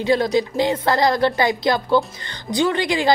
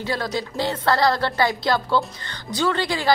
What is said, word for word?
detail होते हैं, इतने सारे अलग टाइप के आपको ज्वेलरी के